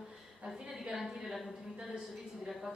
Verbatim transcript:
Al fine di garantire la continuità del servizio di raccolta